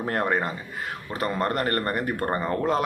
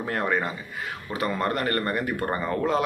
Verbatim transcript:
உண்மையாக வரைகிறாங்க. ஒருத்தவங்க மருதாணியில் மெகந்தி போடுறாங்க, அவ்வளோ